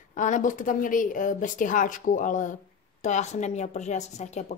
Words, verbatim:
A nebo jste tam měli bez těch háčků, ale to já jsem neměl, protože já jsem se chtěl